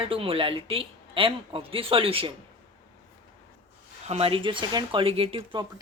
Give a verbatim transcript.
To molality m of the solution। हमारी जो second colligative property